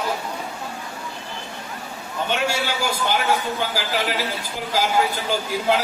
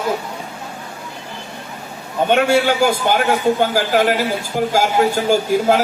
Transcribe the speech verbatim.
అమరవీరులకు స్మారక స్థూపం కట్టాలని మున్సిపల్ కార్పొరేషన్ లో తీర్మానం